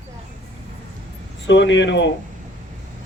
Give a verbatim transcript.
so నేను